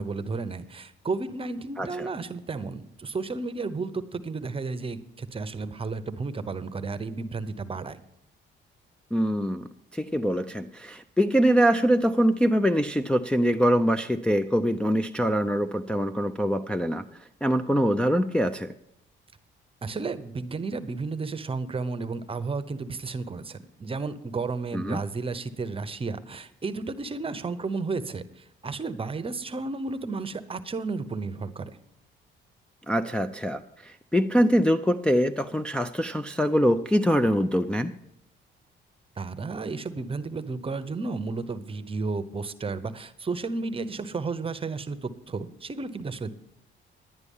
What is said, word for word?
বলে ধরে নেয়। কোভিড নাইনটিন টাও আচ্ছা। না আসলে তেমন। সোশ্যাল মিডিয়ার ভুল তথ্য কিন্তু দেখা যায় যে এক্ষেত্রে আসলে ভালো একটা ভূমিকা পালন করে আর এই বিভ্রান্তিটা বাড়ায়। হুম, ঠিকই বলেছেন। বিজ্ঞানীরা আসলে তখন কিভাবে নিশ্চিত হচ্ছেন যে গরম বা শীতে কোভিড উনিশ ছড়ানোর উপর তেমন কোনো প্রভাব ফেলে না? এমন কোনো উদাহরণ কি আছে? আসলে বিজ্ঞানীরা বিভিন্ন দেশের সংক্রমণ এবং আবহাওয়া কিন্তু বিশ্লেষণ করেছেন। যেমন গরমে হুম। ব্রাজিল আর শীতের রাশিয়া এই দুটো দেশে না সংক্রমণ হয়েছে। আসলে ভাইরাস ছড়ানো মূলত মানুষের আচরণের উপর নির্ভর করে। আচ্ছা, আচ্ছা। বিভ্রান্তি দূর করতে তখন স্বাস্থ্য সংস্থাগুলো কি ধরনের উদ্যোগ নেন? তারা এইসব বিভ্রান্তিগুলো দূর করার জন্য মূলত ভিডিও, পোস্টার বা সোশ্যাল মিডিয়ায় যেসব সহজ ভাষায় আসলে তথ্য সেগুলো কিন্তু আসলে